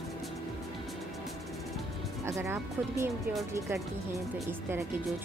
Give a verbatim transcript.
अगर आप खुद भी एम्ब्रॉयडरी करती हैं तो इस तरह के जो